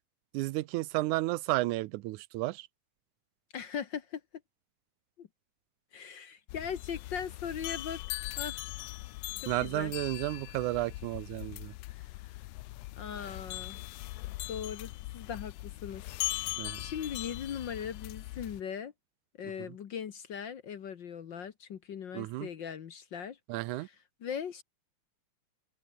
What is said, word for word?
Dizideki insanlar nasıl aynı evde buluştular? Gerçekten soruya bak. Ah, çok Nereden güzel. bileceğim bu kadar hakim olacağınızı? Aa, doğru. Siz de haklısınız. Hı hı. Şimdi yedi numara dizisinde Hı e, hı. bu gençler ev arıyorlar. Çünkü Hı hı. üniversiteye gelmişler. Hı hı. Ve